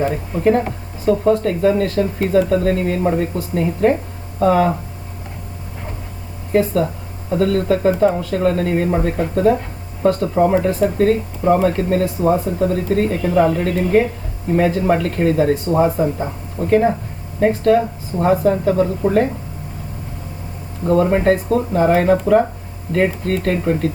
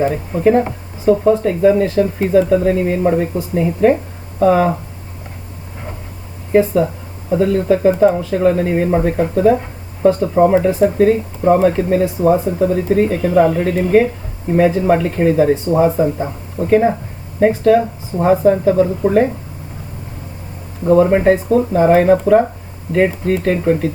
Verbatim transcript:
ಓಕೆನಾ. So first examination fees ಅಂತಂದರೆ ನೀವೇನು ಮಾಡಬೇಕು ಸ್ನೇಹಿತರೆ, ಎಸ್ ಅದರಲ್ಲಿರ್ತಕ್ಕಂಥ ಅಂಶಗಳನ್ನು ನೀವೇನು ಮಾಡಬೇಕಾಗ್ತದೆ, ಫಸ್ಟ್ ಫ್ರಾಮ್ ಅಡ್ರೆಸ್ ಹಾಕ್ತೀರಿ. ಫ್ರಾಮ್ ಹಾಕಿದ ಮೇಲೆ ಸುಹಾಸ್ ಅಂತ ಬರೀತೀರಿ, ಯಾಕೆಂದರೆ ಆಲ್ರೆಡಿ ನಿಮಗೆ ಇಮ್ಯಾಜಿನ್ ಮಾಡ್ಲಿಕ್ಕೆ ಹೇಳಿದ್ದಾರೆ ಸುಹಾಸ್ ಅಂತ. ಓಕೆನಾ. ನೆಕ್ಸ್ಟ್ ಸುಹಾಸ ಅಂತ ಬರೆದು ಕೂಡಲೇ government high school Narayanapura, date three ten twenty